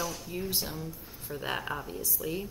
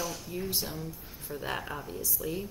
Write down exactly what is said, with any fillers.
don't use them for that, obviously.